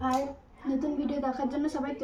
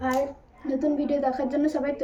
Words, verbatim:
আর নতুন ভিডিও দেখার জন্য সবাই